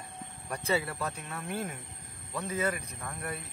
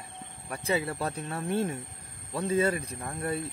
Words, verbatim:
வச்ச அதில் பார்த்தீங்கன்னா மீன் வந்து ஏறிடுச்சு. நாங்கள்